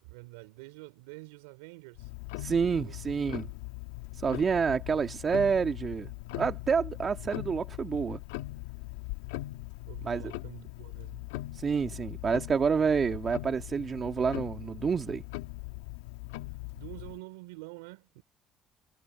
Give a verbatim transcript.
Verdade, desde, desde os Avengers? Sim, sim. Só vinha aquelas séries de... Até a, a série do Loki foi boa. Mas... Foi muito boa mesmo. Sim, sim. Parece que agora vai, vai aparecer ele de novo lá no, no Doomsday. Doomsday é o novo vilão, né?